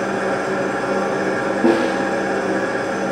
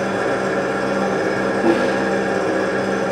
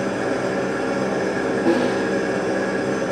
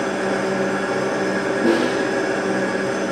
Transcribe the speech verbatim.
(no speech)